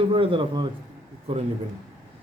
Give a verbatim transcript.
তারা আপনারা করে নেবেন।